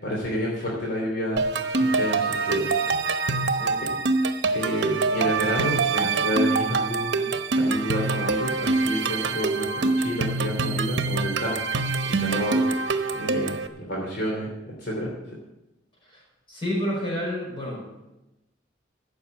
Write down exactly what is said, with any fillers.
Parece que bien fuerte la lluvia que haya sentido. Eh, y en el verano, en la ciudad de Lima, también iba a tomar aquí centro de Chile, aquí a Florida, como está, eh, las vacaciones, etcétera, etcétera. Sí, por lo general, bueno,